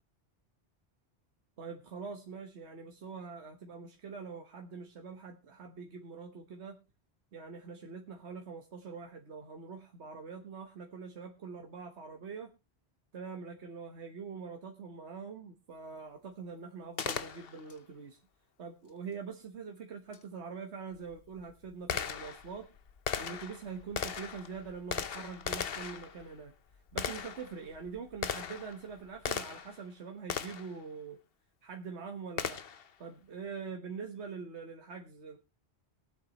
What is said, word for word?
طيب خلاص ماشي يعني، بس هو هتبقى مشكلة لو حد من الشباب حد حب يجيب مراته وكده. يعني احنا شلتنا حوالي خمستاشر واحد، لو هنروح بعربياتنا احنا كل شباب كل أربعة في عربية تمام، لكن لو هيجيبوا مراتاتهم معاهم فأعتقد إن احنا أفضل نجيب بالأتوبيس. طب وهي بس ف- فكرة حتة العربية فعلا زي ما بتقول هتفيدنا في المواصلات. الأتوبيس هيكون تكلفة زيادة لأنه بيتحرك بينا في كل مكان هناك. بس مش هتفرق يعني، دي ممكن نحددها نسيبها في الآخر على حسب الشباب هيجيبوا حد معاهم ولا لأ. طب إيه بالنسبة لل- للحجز؟